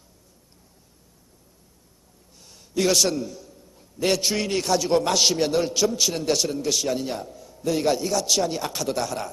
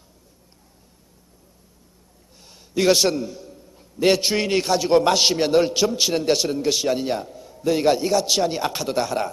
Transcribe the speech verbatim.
이것은 내 주인이 가지고 마시며 널 점치는 데 쓰는 것이 아니냐. 너희가 이같이 하니 악하도다 하라.